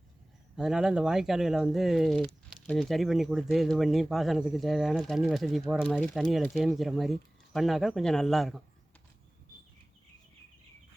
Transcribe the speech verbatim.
அதனால் அந்த வாய்க்கால்களை வந்து கொஞ்சம் சரி பண்ணி கொடுத்து இது பண்ணி பாசனத்துக்கு தேவையான தண்ணி வசதி போகிற மாதிரி தண்ணிகளை சேமிக்கிற மாதிரி பண்ணாக்கா கொஞ்சம் நல்லாயிருக்கும்.